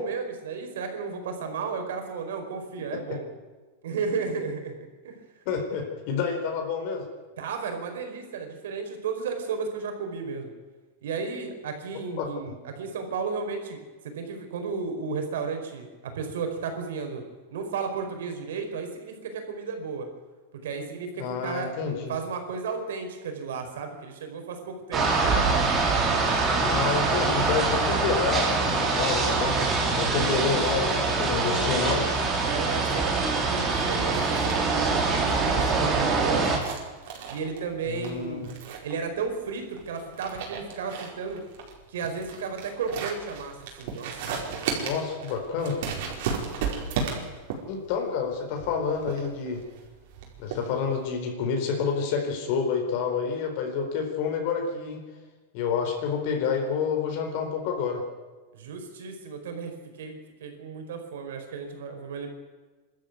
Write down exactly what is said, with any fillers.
Comendo isso daí? Será que eu não vou passar mal? Aí o cara falou, não, confia, é bom. E daí, tava bom mesmo? Tava, era uma delícia, era diferente de todos os yakisobas que eu já comi mesmo. E aí, aqui em, em, aqui em São Paulo, realmente, você tem que, quando o, o restaurante, a pessoa que está cozinhando, não fala português direito, aí significa que a comida é boa. Porque aí significa que ah, o cara entendi. faz uma coisa autêntica de lá, sabe? Porque ele chegou faz pouco tempo. E ele também, ele era tão frito, porque ela ficava, ele ficava fritando, que às vezes ficava até crocante a massa. Assim, nossa, que bacana. Então, cara, você tá falando aí de... Você tá falando de, de comida, você falou de yakisoba e tal aí, rapaz, eu tenho fome agora aqui, hein? E eu acho que eu vou pegar e vou, vou jantar um pouco agora. Justíssimo, eu também fiquei, fiquei com muita fome, acho que a gente vai... vai